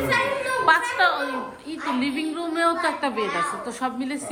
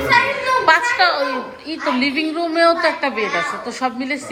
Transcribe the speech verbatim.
পাঁচটা ওই তো লিভিং রুমেও তো একটা বেড আছে, তো সব মিলে